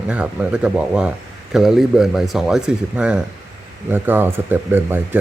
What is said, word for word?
นะครับมันก็จะบอกว่าแคลอรี่เบิร์นไปสองร้อยสี่สิบห้าแล้วก็สเต็ปเดินไป